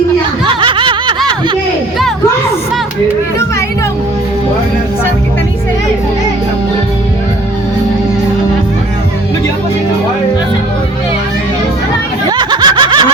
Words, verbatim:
Okay, go! Go! Hidung ba? Hidung! Saan kita ni sir? Lagi apa sih?